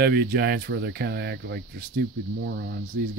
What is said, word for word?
W Giants where they kind of act like they're stupid morons. These